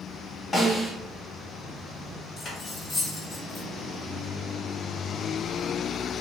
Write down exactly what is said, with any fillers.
(no speech)